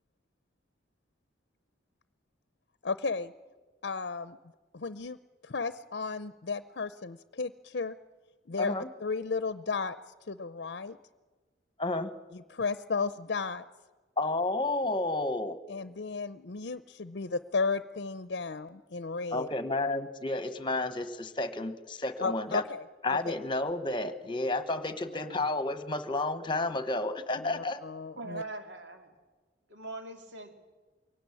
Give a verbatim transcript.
Okay, um, when you press on that person's picture, there uh-huh. are three little dots to the right. Uh-huh. You press those dots. Oh. And then mute should be the third thing down in red. Okay, mine's, yeah, it's mine's. It's the second second oh, one down. Okay. I okay. didn't know that. Yeah, I thought they took that power away from us a long time ago. uh, Good morning, Cynthia.